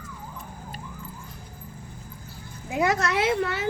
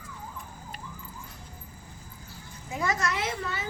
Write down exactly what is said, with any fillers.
देखा काय मन